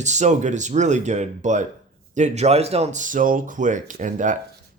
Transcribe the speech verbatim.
It's so good. It's really good, but it dries down so quick, and that